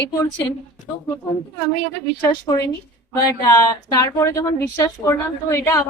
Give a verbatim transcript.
করছেন, তো প্রথম আমি এটা বিশ্বাস করিনি, বাট তারপরে যখন বিশ্বাস করলাম তো এটা